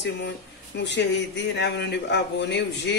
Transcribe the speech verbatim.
المشاهدين عاونوني بابوني وجي